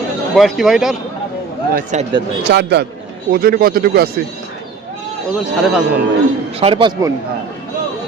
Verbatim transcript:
বয়স কি ভাইটার? বয়স চার দাঁত ভাই। চার দাঁত। ওজনে কতটুকু আছে? ওজন সাড়ে পাঁচ মন ভাই। সাড়ে পাঁচ মন।